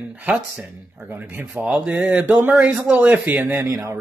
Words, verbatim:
Hudson are going to be involved. Uh, Bill Murray's a little iffy, and then, you know,